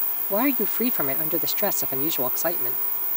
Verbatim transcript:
Why are you free from it under the stress of unusual excitement?